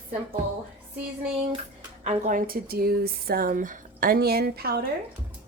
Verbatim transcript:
simple seasonings. I'm going to do some onion powder.